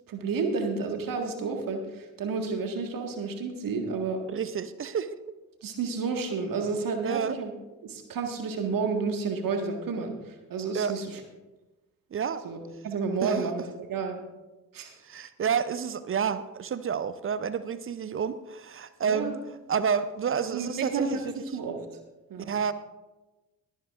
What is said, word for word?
Problem dahinter. Also klar, das ist doof, weil dann holst du die Wäsche nicht raus und dann stinkt sie, aber... Richtig. Das ist nicht so schlimm. Also es ist halt nervig ja. und das kannst du dich am Morgen, du musst dich ja nicht heute darum kümmern. Also es ist ja. nicht so schlimm. Ja. So, kannst du einfach morgen machen, ist egal. Ja, ist es, ja, stimmt ja auch. Ne? Am Ende bringt es sich nicht um. Ähm, ja. Aber also es ist tatsächlich wirklich... Zu oft. Ja. ja.